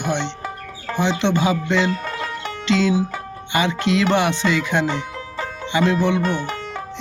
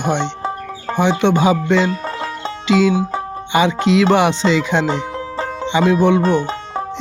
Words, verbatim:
হয়। হয়তো ভাববেন টিন আর কি বা আছে এখানে, আমি বলবো